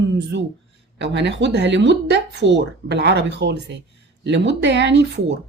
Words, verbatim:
منذ لو هناخدها لمدة فور بالعربي خالص اهي، لمدة يعني فور.